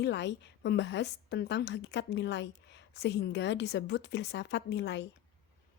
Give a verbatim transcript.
nilai membahas tentang hakikat nilai, sehingga disebut filsafat nilai.